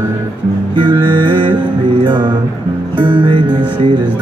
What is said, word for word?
You lit me up, you make me feel as